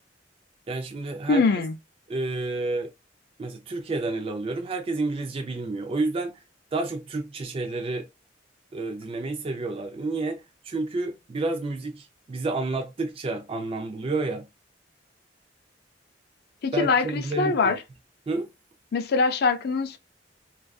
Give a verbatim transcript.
Yani şimdi herkes Hmm. e, mesela Türkiye'den ele alıyorum. Herkes İngilizce bilmiyor. O yüzden daha çok Türkçe şeyleri e, dinlemeyi seviyorlar. Niye? Çünkü biraz müzik bize anlattıkça anlam buluyor ya. Peki Belki like listler kendilerini de. var. Hı? Mesela şarkının